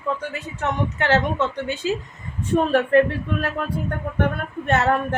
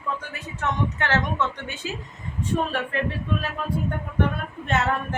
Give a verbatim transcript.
কত বেশি চমৎকার এবং কত বেশি সুন্দর। ফেব্রিকগুলো নিয়ে কোনো চিন্তা করতে হবে না, খুবই আরামদায়ক।